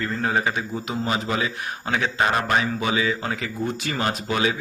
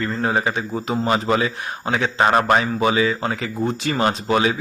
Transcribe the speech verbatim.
বিভিন্ন এলাকাতে গুতুম মাছ বলে, অনেকে তারা বাইম বলে, অনেকে গুচি মাছ বলে।